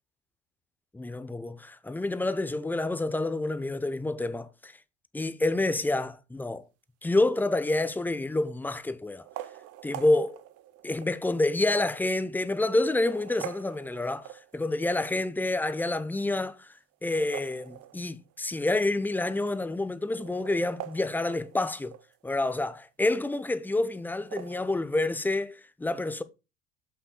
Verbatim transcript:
Mira un poco. A mí me llama la atención porque la vez pasada estaba hablando con un amigo de este mismo tema y él me decía, no, yo trataría de sobrevivir lo más que pueda. Tipo, eh, me escondería de la gente. Me planteó escenarios muy interesantes también, la verdad. Me escondería de la gente, haría la mía. eh, y si voy a vivir mil años, en algún momento me supongo que voy a viajar al espacio, ¿verdad? O sea, él como objetivo final tenía volverse la persona